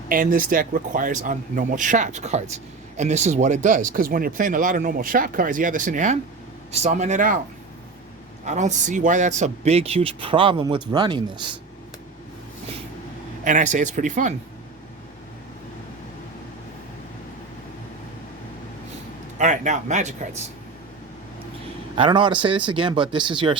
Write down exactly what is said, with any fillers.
And this deck requires on normal trap cards. And this is what it does. Because when you're playing a lot of normal trap cards, you have this in your hand, summon it out. I don't see why that's a big, huge problem with running this. And I say it's pretty fun. Alright, now, Magic cards. I don't know how to say this again, but this is your